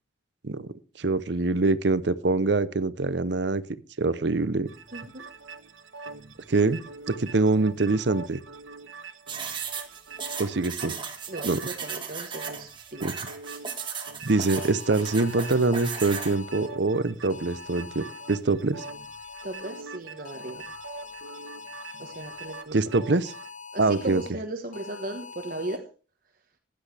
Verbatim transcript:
No, qué horrible, que no te ponga, que no te haga nada, qué, qué horrible. Ujú. ¿Qué? Aquí tengo uno interesante. ¿O sigues tú? No, No. yo tengo entonces, dime. Dice, estar sin pantalones todo el tiempo o en topless todo el tiempo. ¿Qué es topless? Topless, sí, no arriba. O sea, que le ¿Qué es pongan topless? Ah, así ok, como ok. ustedes los hombres andan por la vida,